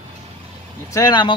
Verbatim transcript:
你在哪么？